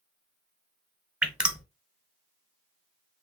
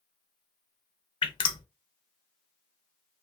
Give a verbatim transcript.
(no speech)